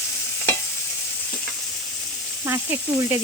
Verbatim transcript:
মাছটা একটু উল্টে